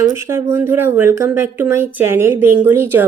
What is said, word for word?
নমস্কার বন্ধুরা, welcome back to my channel Bengali job